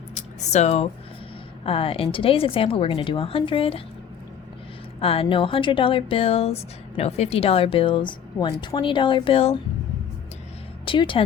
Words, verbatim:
So uh, in today's example, we're going to do one hundred. Uh, no one hundred dollar bills, no fifty dollar bills, one twenty dollar bill, two ten